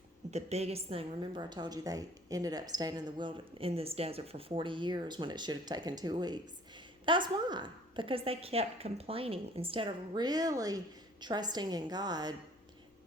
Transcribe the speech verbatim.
the biggest thing, remember I told you they ended up staying in the wild in this desert for forty years when it should have taken two weeks. That's why. Because they kept complaining. Instead of really trusting in God,